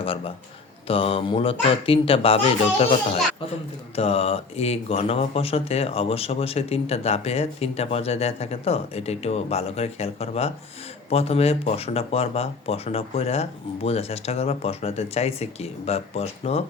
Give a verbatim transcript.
করবা। তো মূলত তিনটা ভাবে এটা উত্তর করতে হয়। তো এই ঘ নম্বর প্রশ্নতে অবশ্য অবশ্যই তিনটা ধাপে তিনটা পর্যায়ে দেওয়া থাকে, তো এটা একটু ভালো করে খেয়াল করবা। প্রথমে প্রশ্নটা পড়বা, প্রশ্নটা পড়া বোঝার চেষ্টা করবা প্রশ্নতে চাইছে কি বা প্রশ্ন